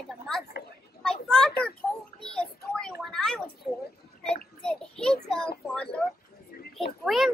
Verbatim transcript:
the mudslides. My father told me a story when I was four that his uh, father, his grandfather,